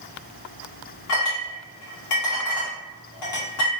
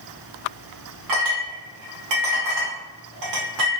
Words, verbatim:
(no speech)